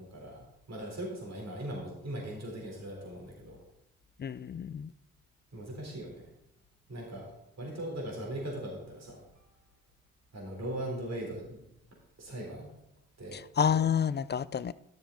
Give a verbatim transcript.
から、まあだからそれこそまあ今今も今現状的にはそれだと思うんだけど、うんうんうん、難しいよね。なんか割とだからさアメリカとかだったらさ、あのローアンドウェイド裁判ってあーなんかあったね。